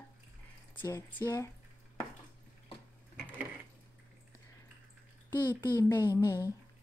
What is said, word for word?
姐姐、弟弟、妹妹、